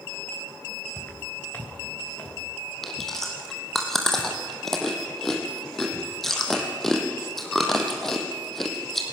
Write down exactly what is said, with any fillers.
(no speech)